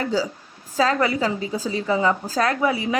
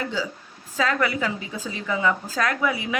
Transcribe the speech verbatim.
Chalk value கண்டுபிடிக்க சொல்லியிருக்காங்க. அப்போ சாக் வேல்யூனா